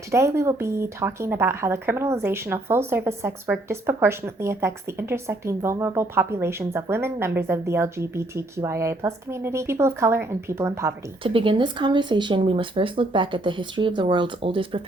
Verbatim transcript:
Today we will be talking about how the criminalization of full-service sex work disproportionately affects the intersecting vulnerable populations of women, members of the L G B T Q I A plus community, people of color, and people in poverty. To begin this conversation, we must first look back at the history of the world's oldest profession.